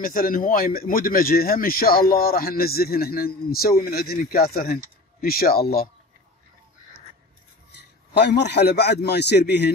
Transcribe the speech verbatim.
مثلا هواي مدمجه هم ان شاء الله راح ننزلهن احنا نسوي من عندهن نكاثرهن ان شاء الله. هاي مرحله بعد ما يصير بيهن